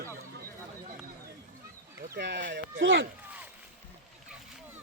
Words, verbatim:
Okay, okay.